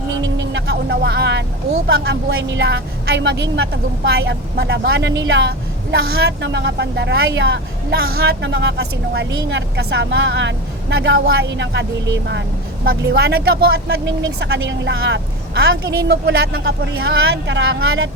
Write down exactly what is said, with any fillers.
Niningning na kaunawaan upang ang buhay nila ay maging matagumpay at malabanan nila lahat ng mga pandaraya, lahat ng mga kasinungalingan at kasamaan na gawain ng kadiliman. Magliwanag ka po at magningning sa kanilang lahat. Angkinin mo po lahat ng kapurihan, karangal at